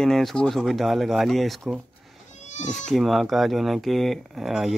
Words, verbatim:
मैंने सुबह सुबह दाल लगा लिया इसको। इसकी माँ का जो है कि